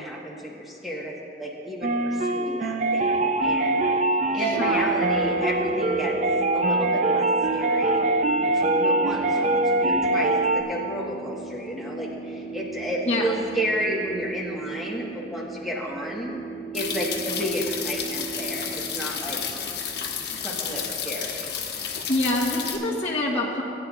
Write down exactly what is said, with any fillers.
happen, so you're scared of, like, even pursuing that thing, and in reality, everything gets a little bit less scary once you do it once or once you do it twice. It's like a roller coaster, you know? Like, it it feels Yeah. scary when you're in line, but once you get on, it's like a big excitement there. It's not like something that's scary. Yeah, but people say that about